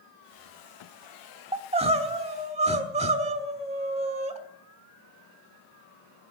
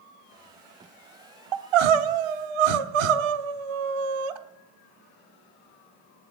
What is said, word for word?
(no speech)